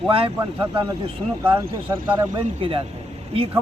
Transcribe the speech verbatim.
ક્યાંય પણ થતા નથી. શું કારણથી સરકારે બંધ કર્યા છે એ ખબર